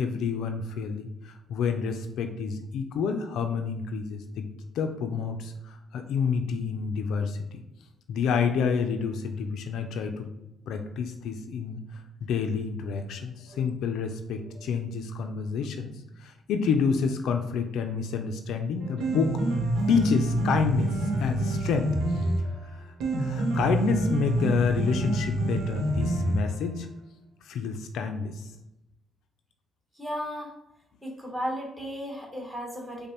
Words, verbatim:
everyone fairly. When respect is equal, harmony increases. The Gita promotes a unity in diversity. The idea reduces division. I try to practice this in daily interactions. Simple respect changes conversations. It reduces conflict and misunderstanding. The book teaches kindness as strength. Kindness make a relationship better. This message feels timeless. Yeah, equality ha- has a very